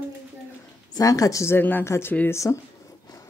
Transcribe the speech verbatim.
Sen kaç üzerinden kaç veriyorsun?